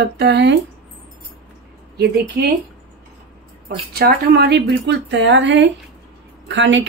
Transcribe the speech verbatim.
लगता है। ये देखिए, और चाट हमारी बिल्कुल तैयार है खाने